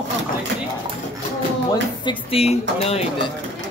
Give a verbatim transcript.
one sixty-nine.